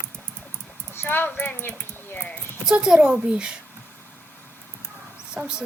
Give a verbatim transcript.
Co we mnie bijesz? Co ty robisz? Sam sobie.